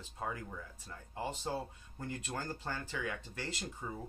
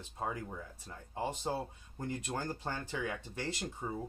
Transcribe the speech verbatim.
this party we're at tonight. Also, when you join the Planetary Activation Crew,